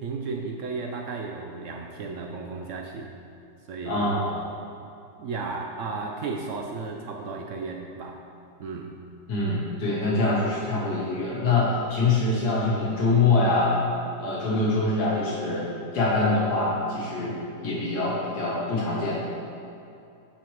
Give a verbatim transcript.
平均一个月大概有两天的公共假期，所以呀啊、呃、可以说是差不多一个月吧。嗯嗯，对，那这样就是差不多一个月了。那平时像这种周末呀，呃，周六周日啊，就是加班的话，其实也比较比较不常见。